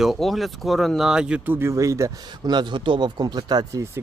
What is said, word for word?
Огляд скоро на ютубі вийде. У нас готова в комплектації